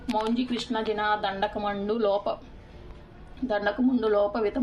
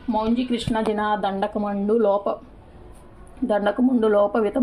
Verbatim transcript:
మౌంజీ కృష్ణ దిన దండకమండు లోప దండకముండు లోప విత